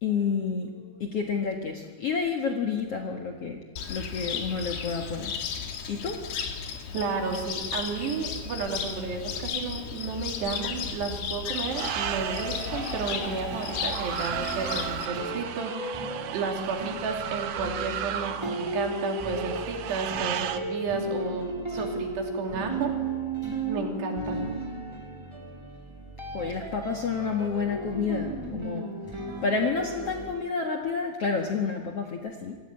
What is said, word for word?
y, y que tenga queso. Y de ahí verduritas o lo que, lo que uno le pueda poner. ¿Y tú? Claro, sí. A mí, bueno, las hamburguesas casi no, no me llaman, las puedo comer, me gustan, pero mi comida favorita es el pollo frito, las papitas en cualquier forma me encantan, pueden ser fritas, pueden ser hervidas o sofritas con ajo, me encantan. Oye, las papas son una muy buena comida, como... para mí no son tan comida rápida, claro, si es una papa frita sí,